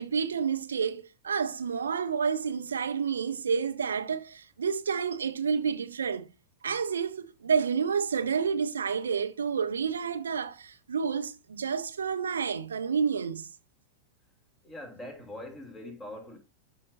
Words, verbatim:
repeat a mistake, a small voice inside me says that this time it will be different. As if the universe suddenly decided to rewrite the rules just for my convenience. Yeah, that voice is very powerful.